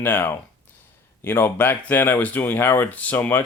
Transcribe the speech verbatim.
now. You know, back then I was doing Howard so much